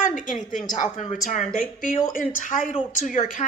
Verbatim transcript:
anything to offer in return. They feel entitled to your kindness.